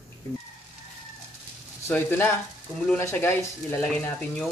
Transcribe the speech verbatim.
So ito na, kumulo na siya guys. Ilalagay natin yung